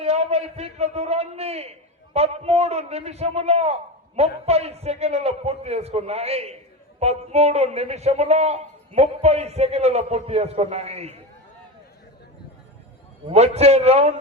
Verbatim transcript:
యాభై ఫీట్ల దూరాన్ని పదమూడు నిమిషముల ముప్పై సెకండ్లలో పూర్తి చేసుకున్నాయి. పదమూడు నిమిషముల ముప్పై సెకండ్లలో పూర్తి చేసుకున్నాయి. వచ్చే రౌండ్